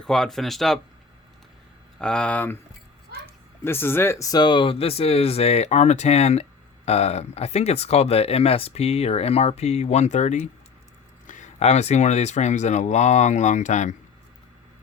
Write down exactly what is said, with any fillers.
quad finished up. Um, this is it. So this is a Armatan, uh, I think it's called the M S P or M R P one thirty. I haven't seen one of these frames in a long, long time.